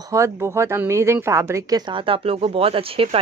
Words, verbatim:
बहुत बहुत amazing fabric के साथ आप लोगों को बहुत अच्छे